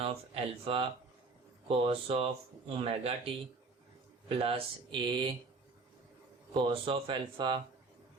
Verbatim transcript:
of alpha cos of omega t plus a cos of alpha